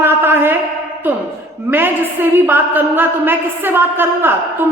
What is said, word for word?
आता है तुम। मैं जिससे भी बात करूंगा तो मैं किससे बात करूंगा? तुम